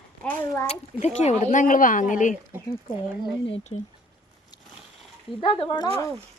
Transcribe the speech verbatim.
ഇതൊക്കെ എവിടുന്ന ഞങ്ങൾ വാങ്ങല്? ഇതത് വേണോ?